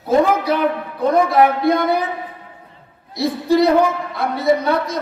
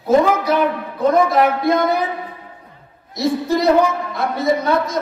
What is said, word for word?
কোনো কোনো গার্ডিয়ানের স্ত্রী হোক আর নিজের নাতি